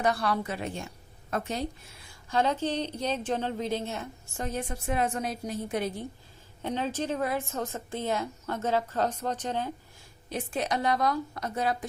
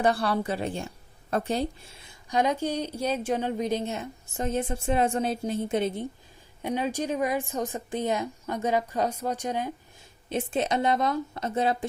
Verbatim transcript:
ज़्यादा हार्म कर रही है। ओके, हालांकि ये एक जनरल रीडिंग है, सो ये सबसे रेजोनेट नहीं करेगी। एनर्जी रिवर्स हो सकती है अगर आप खास वॉचर हैं। इसके अलावा अगर आप